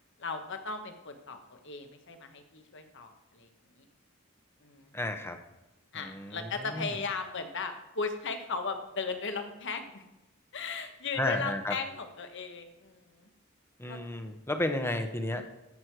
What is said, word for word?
เราก็ต้องเป็นคนตอบเขาเอง ไม่ใช่มาให้พี่ช่วยตอบ อะไรอย่างงี้ อืม อา ครับ ออืะ เราก็จะพยายม ามเหมือนแบบ พุช ให้เขาแบบเดินด้วยลำแข้ง ยืนอด้า วยลำๆ คแรขั่งบ ของตัวเอง อืม อืก็ ม แล้วเป็นยังไงทีเนี้ย?